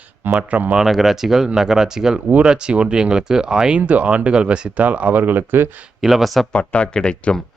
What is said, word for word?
மற்ற மாநகராட்சிகள், நகராட்சிகள், ஊராட்சி ஒன்றியங்களுக்கு ஐந்து ஆண்டுகள் வசித்தால் அவர்களுக்கு இலவச பட்டா கிடைக்கும்.